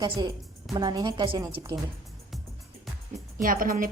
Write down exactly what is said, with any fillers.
कैसे बनाने हैं, कैसे नहीं चिपकेंगे। यहाँ पर हमने